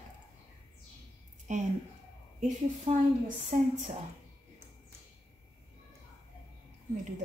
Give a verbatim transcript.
And if you find your center, let me do that.